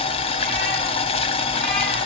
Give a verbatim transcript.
(no speech)